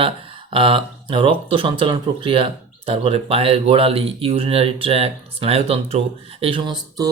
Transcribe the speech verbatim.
রক্ত সঞ্চালন প্রক্রিয়া, তারপরে পায়ের গোড়ালি, ইউরিনারি ট্র্যাক্ট, স্নায়ুতন্ত্র, এই সমস্ত